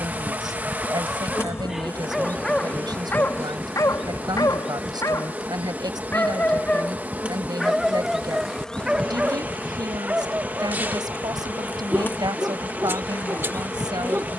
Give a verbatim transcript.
Also having made his own preparations for plant, have come to Pakistan and have explained our technique and they have fled the gap. Do you think he asked that it is possible to make that sort of bargain with oneself